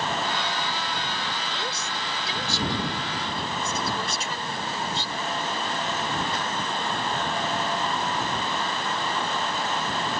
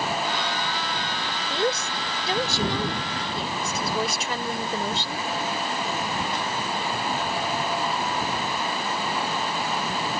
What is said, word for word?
Ace, don't you know? He asked, his voice trembling with emotion.